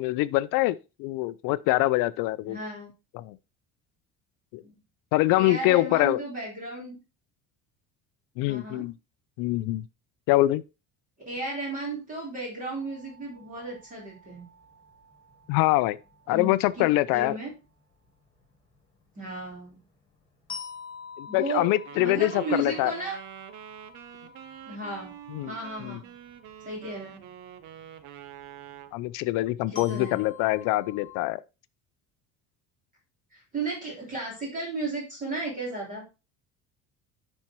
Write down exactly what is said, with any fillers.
Music बनता है वो बहुत प्यारा बजाते हो यार वो। हाँ हाँ, सरगम ए आर के ऊपर है वो। रहमान तो बैकग्राउंड। हम्म हाँ हम्म हाँ, हम्म हम्म। क्या बोल रही? ए आर रहमान तो बैकग्राउंड म्यूजिक भी बहुत अच्छा देते हैं हाँ भाई, अरे वो सब उनकी कर लेता है फिल्म यार। में। हाँ, वो इनफैक्ट अमित त्रिवेदी मतलब वो सब कर म्यूजिक लेता को है। ना। हाँ हम्म हाँ हाँ हाँ, हम्म। सही कह रहे हैं। अमित त्रिवेदी ये कंपोज तो भी है। कर लेता है, गा भी लेता है। तूने क्लासिकल म्यूजिक सुना है क्या ज्यादा?